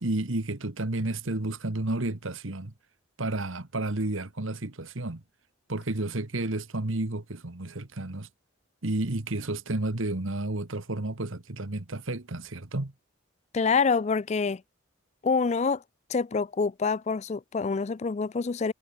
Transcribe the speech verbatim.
y, y que tú también estés buscando una orientación para, para lidiar con la situación, porque yo sé que él es tu amigo, que son muy cercanos y, y que esos temas de una u otra forma pues a ti también te afectan, ¿cierto? Claro, porque uno se preocupa por su, pues, uno se preocupa por sus seres